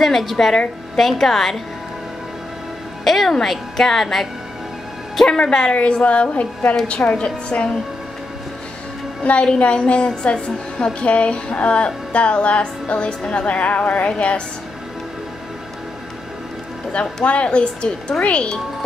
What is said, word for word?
Image better, thank God. Oh my God, my camera battery is low. I better charge it soon. ninety-nine minutes, that's okay. Uh, that'll last at least another hour, I guess. Because I want to at least do three.